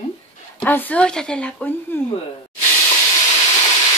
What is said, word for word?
Ach so, ich dachte, der lag unten.